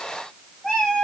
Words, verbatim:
(no speech)